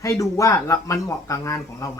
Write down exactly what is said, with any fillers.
ให้ดูว่ามันเหมาะกับงานของเราไหม